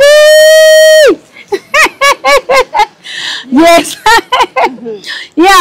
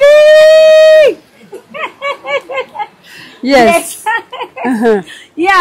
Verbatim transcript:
Yes. Yes. Uh-huh. Yeah.